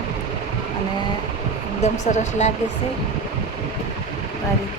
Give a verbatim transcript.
અને એકદમ સરસ લાગે છે. આ રીતે